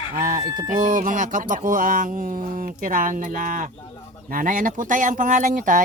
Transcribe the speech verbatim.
Ah, ito po mga kapwa ko ang tirahan nila. Nanay, ano po tayo ang pangalan nyo tayo?